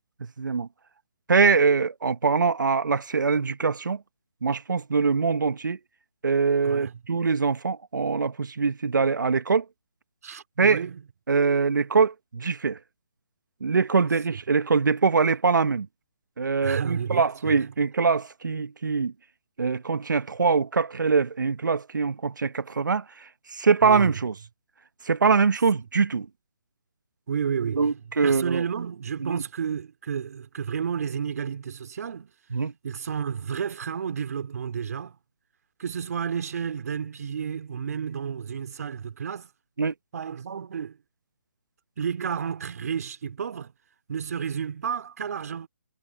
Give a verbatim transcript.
précisément. Après, heu, en parlant à l'accès à l'éducation, moi je pense dans le monde entier, heu, Ouais. tous les enfants ont la possibilité d'aller à l'école. Mais, Oui, heu, l'école diffère. L'école des c'est riches et l'école des pauvres, elle est pas la même. Heu, une oui, classe, oui, effectivement. une classe qui qui, heu, contient trois ou quatre élèves et une classe qui en contient quatre-vingts, c'est pas la même Oui. chose. C'est pas la même chose du tout. Oui, oui, oui. Donc heu, Personnellement, je mmh, pense que que que vraiment les inégalités sociales, mmh, ils sont un vrai frein au développement déjà, que ce soit à l'échelle d'un pays ou même dans une salle de classe. oui, Par exemple, l'écart entre riches et pauvres ne se résume pas qu'à l'argent.